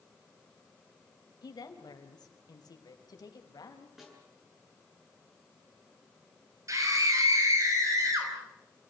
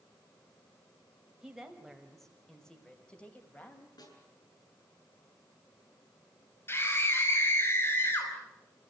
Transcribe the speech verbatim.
He then learns, in secret, to take it round.